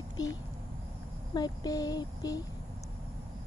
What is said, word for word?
baby, my baby.